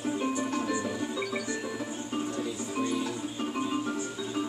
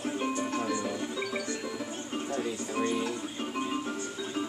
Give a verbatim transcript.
thirty-three.